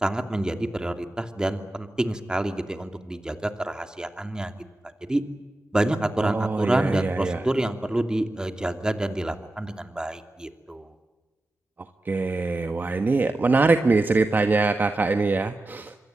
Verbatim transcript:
sangat menjadi prioritas dan penting sekali gitu ya untuk dijaga kerahasiaannya gitu, Kak. Jadi banyak Oh, iya aturan-aturan dan iya iya. prosedur yang perlu dijaga dan dilakukan dengan baik gitu. Oke, wah ini menarik nih ceritanya Kakak ini ya.